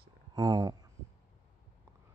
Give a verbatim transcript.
うん。